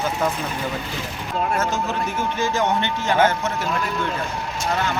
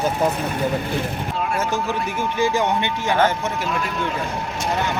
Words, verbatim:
আপনার ব্যাপারটা এত উপরের দিকে উঠলে এটা অনেকটি আনার পরে কেমন ঠিক হয়ে যাবে আর